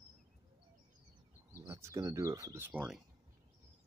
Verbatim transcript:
That's going to do it for this morning.